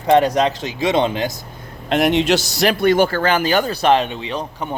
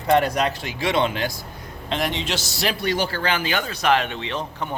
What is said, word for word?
pad is actually good on this. And then you just simply look around the other side of the wheel. Come on.